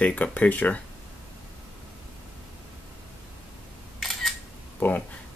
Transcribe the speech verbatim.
take a picture. Boom.